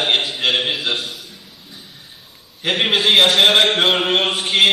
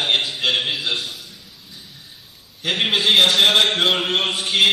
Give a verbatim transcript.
geçitlerimizdir. Hepimizin yaşayarak gördüğümüz ki